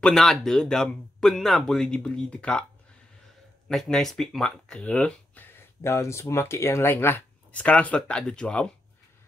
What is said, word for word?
pernah ada dan pernah boleh dibeli dekat ninety nine Speedmart ke dan supermarket yang lain lah. Sekarang sudah tak ada jual.